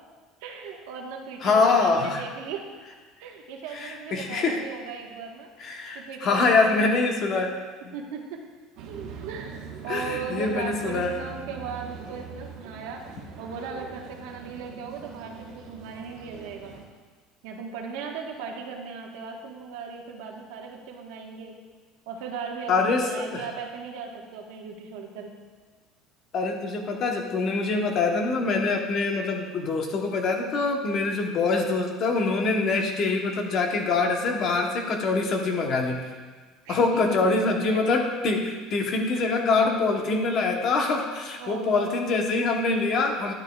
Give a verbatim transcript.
और ना video call पे हाँ देख रही है। ये शायद तुमने बताया भी होगा एक बार ना कि वीडियो हाँ हाँ कॉल यार, पे मैंने ये सुना है। और ये मैंने दोपहर सुना है। एग्जाम के बाद उसको इतना सुनाया और बोला अगर घर से खाना नहीं लेके आओगे तो बाहर से तुमको तुम्हारे नहीं दिया जाएगा। या तुम पढ़ने आते हो कि पार्टी करते आते हो, आज तुम मंगा रही हो फिर बाद में सारे बच्चे मंगाएंगे और फिर गाल भी अरे ऐसी स... कि आप ऐसे नहीं जा सकते अपनी ड्यूटी छोड़कर। अरे तुझे पता है, जब तूने मुझे बताया था ना, मैंने अपने मतलब दोस्तों को बताया था, तो मेरे जो बॉयज दोस्त था उन्होंने नेक्स्ट डे ही मतलब जाके गार्ड से बाहर से कचौड़ी सब्जी मंगा ली। और कचौड़ी सब्जी मतलब टि, टिफिन की जगह गार्ड पॉलिथीन में लाया था। वो पॉलिथीन जैसे ही हमने लिया, हम